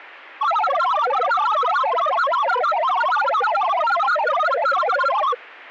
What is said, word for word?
(no speech)